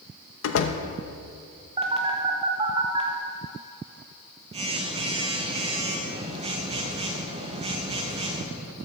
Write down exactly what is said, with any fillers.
(no speech)